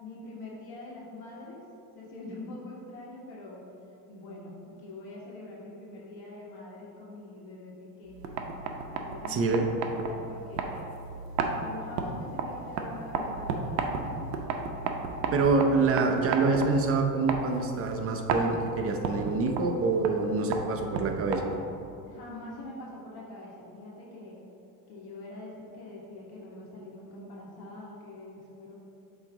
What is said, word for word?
Mi primer día de las madres se siente un poco extraño, pero bueno, aquí voy a celebrar mi primer día de madres con mi bebé pequeña. Sí, ve. Porque vamos a específicamente vamos a empezar con ella. Pero la, ¿ya lo habías pensado como cuando estabas más joven que querías tener un hijo o, o no se te pasó por la cabeza? Jamás se me pasó por la cabeza. Fíjate que, que yo era de esas que decía que no iba a salir nunca embarazada, que eso era